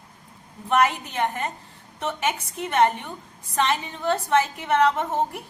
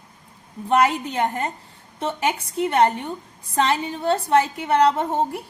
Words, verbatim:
y दिया है तो x की वैल्यू साइन इनवर्स y के बराबर होगी,